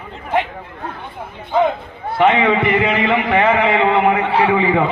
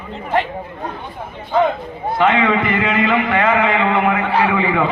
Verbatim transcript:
சாமி வெட்டி இரு அணிகளும் தயார் நிலையில் உள்ளமாறு கேட்டுக்கொள்கிறோம்.